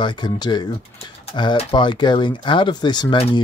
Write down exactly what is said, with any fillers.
I can do uh, by going out of this menu